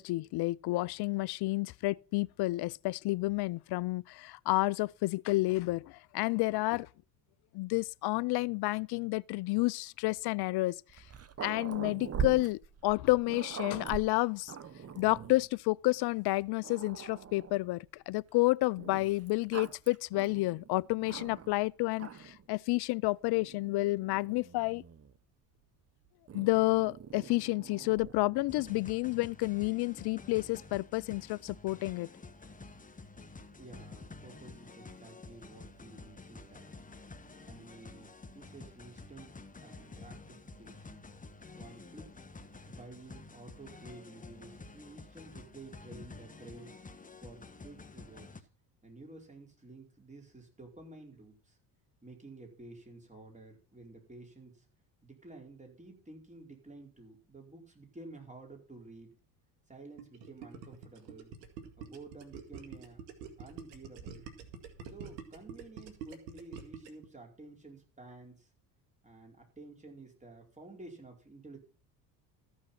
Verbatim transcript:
Like washing machines fret people, especially women, from hours of physical labor. And there are this online banking that reduce stress and errors, and medical automation allows doctors to focus on diagnosis instead of paperwork. The quote of by Bill Gates fits well here: automation applied to an efficient operation will magnify the efficiency. So the problem just begins when convenience replaces purpose instead of supporting it. Yeah, that was exactly what we see that. And this is instant and gratification. One click, buying, auto pay, reading, instant reply train the brain for quick rewards. And neuroscience links this is dopamine loops, making a patient's order. When the patients decline, the deep thinking declined too. The books became harder to read, silence became uncomfortable, a boredom became a unbearable. So convenience quickly reshapes attention spans, and attention is the foundation of intelligence